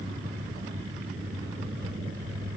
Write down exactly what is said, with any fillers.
(no speech)